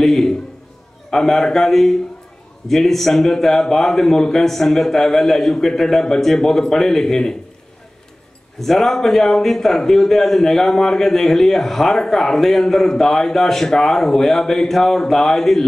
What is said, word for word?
America की जी संगत है, बाहर के मुल्कों संगत है, वैल एजुकेटेड है, बच्चे बहुत पढ़े लिखे ने। जरा पंजाब की धरती उत्ते अज निगाह मार के देख लीए, हर घर के अंदर दाज का शिकार होया बैठा और दाज की